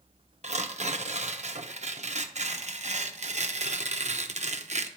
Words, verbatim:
(no speech)